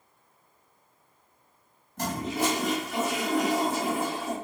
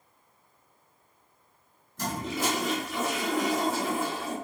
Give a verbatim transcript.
(no speech)